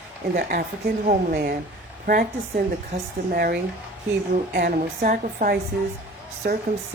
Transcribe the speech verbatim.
in their African homeland, practicing the customary Hebrew animal sacrifices, circumcision,